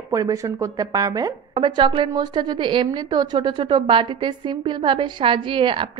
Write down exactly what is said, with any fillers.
পরিবেশন করতে পারবেন। তবে চকলেট মুসটা যদি এমনি তো ছোট ছোট বাটিতে সিম্পল ভাবে সাজিয়ে আপনি